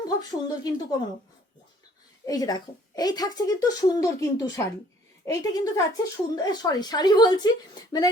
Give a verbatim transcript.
অসম্ভব সুন্দর কিন্তু কোনো, এই যে দেখো এই থাকছে কিন্তু সুন্দর কিন্তু শাড়ি, এইটা কিন্তু থাকছে সুন্দর, সরি শাড়ি বলছি মানে